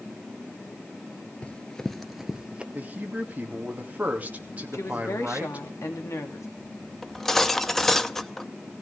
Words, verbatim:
The Hebrew people were the first to define right. She was very shy and nervous.